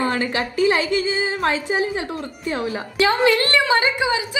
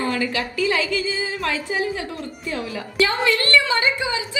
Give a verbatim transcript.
ആണ് കട്ടിയിലായി കഴിഞ്ഞാൽ മഴച്ചാലും ചിലപ്പോ വൃത്തിയാവില്ല. ഞാൻ വലിയ മരൊക്കെ വരച്ച